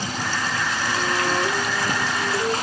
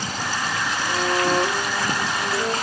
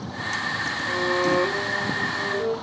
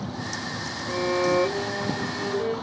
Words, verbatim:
(no speech)